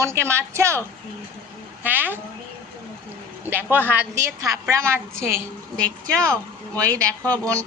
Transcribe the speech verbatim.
বোনকে মারছো? হ্যাঁ দেখো হাত দিয়ে থাপড়া মারছে, দেখছো? ওই দেখো বোন